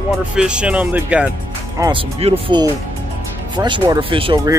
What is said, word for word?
water fish in them. They've got oh, some beautiful freshwater fish over here.